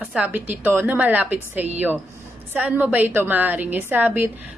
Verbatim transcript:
Sabit ito na malapit sa iyo. Saan mo ba ito maaaring isabit?